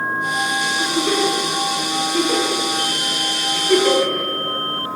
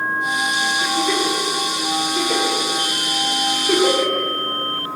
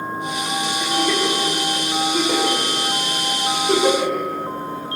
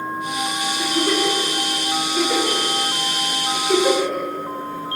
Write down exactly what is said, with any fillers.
(no speech)